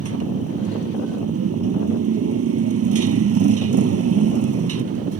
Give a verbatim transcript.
(no speech)